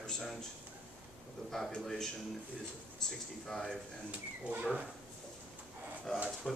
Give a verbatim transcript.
percent of the population is sixty-five and older. Uh, to put